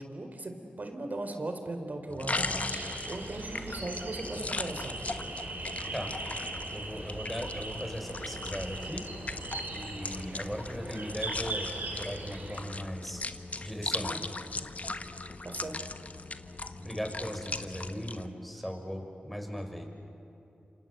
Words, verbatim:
Facebook, você pode mandar umas fotos, perguntar o que eu acho, ou então no site você pode conversar. Tá, eu vou, eu, vou dar, eu vou fazer essa pesquisada aqui, e agora que eu já tenho ideia, eu vou tirar de uma forma mais direcionada. Tá certo. Obrigado pelas dicas aí, mano, salvou mais uma vez.